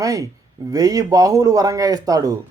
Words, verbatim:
వెయ్యి బాహువులు వరంగా ఇస్తాడు.